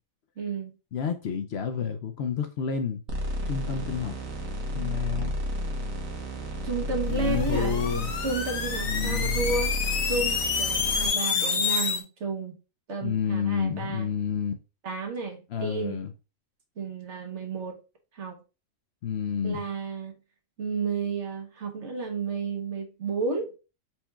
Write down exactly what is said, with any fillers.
Ừm. Giá trị trả về của công thức Len, trung tâm tin học. Nè. Trung tâm Len hả? Trung tâm tin học sao mà thua? Trung hai ba bốn năm trung tâm uhm, hai ba uhm. tám này, ừ. tin là mười một, học uhm. là mười, học nữa là mười, mười bốn.